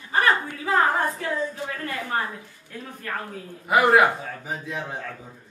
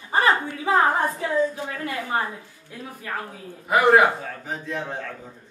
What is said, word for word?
أنا أقول لي ما خلاص كذا قبلنا إيمان المفيعة وين هوريا عباد يا رب